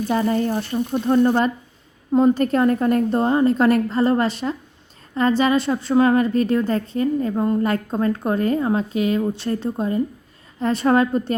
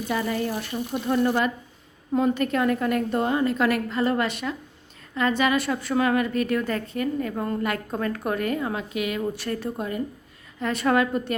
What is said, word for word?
জানাই অসংখ্য ধন্যবাদ, মন থেকে অনেক অনেক দোয়া, অনেক অনেক ভালোবাসা। আর যারা সবসময় আমার ভিডিও দেখেন এবং লাইক কমেন্ট করে আমাকে উৎসাহিত করেন, সবার প্রতি